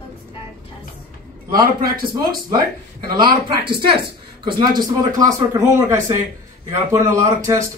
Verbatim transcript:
A lot of practice books, right? And a lot of practice tests. Because not just about the classwork and homework, I say, you got to put in a lot of tests